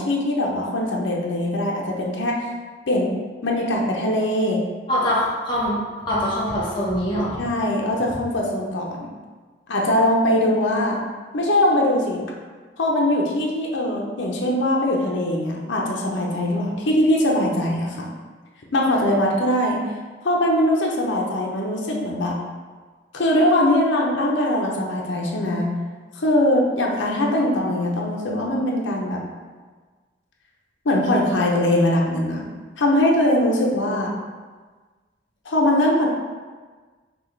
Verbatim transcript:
ที่ที่แบบว่าคนสำเร็จเลยก็ได้อาจจะเป็นแค่เปลี่ยนบรรยากาศไปทะเลออกจากความออกจากคอมฟอร์ตโซนนี้เหรอใช่ออกจากคอมฟอร์ตโซนก่อนอาจจะลองไปดูว่าไม่ใช่ลองไปดูสิพอมันอยู่ที่ที่เอออย่างเช่นว่าไปอยู่ทะเลเงี้ยอาจจะสบายใจกว่าที่ที่พี่สบายใจอะค่ะบางคนจะไปวัดก็ได้พอมันมันรู้สึกสบายใจมันรู้สึกเหมือนแบบคือด้วยความที่เราร่างกายเรามันสบายใจใช่ไหมคืออย่างการถ้าตื่นตอนอย่างเงี้ยต้องรู้สึกว่ามันเป็นการแบบเหมือนผ่อนคลายตัวเองระดับหนึ่งอะทำให้ตัวเองรู้สึกว่า พอมันเริ่มแบบ